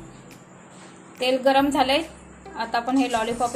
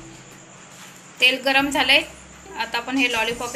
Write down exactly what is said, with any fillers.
तेल गरम झालंय, आता आपण हे लॉलीपॉप